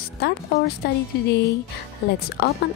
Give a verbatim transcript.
Start our study today. Let's open